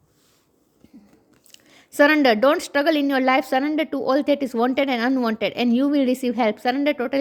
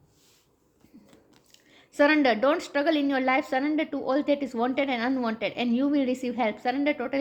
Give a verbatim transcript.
Surrender. Don't struggle in your life. Surrender to all that is wanted and unwanted, and you will receive help. Surrender totally